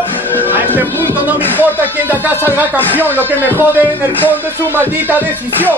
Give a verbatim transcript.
A este punto no me importa quién de acá salga campeón. Lo que me jode en el fondo es su maldita decisión.